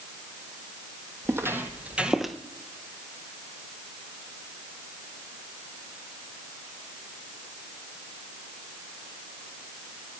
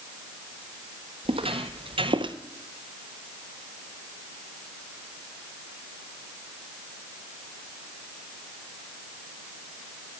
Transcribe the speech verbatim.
(no speech)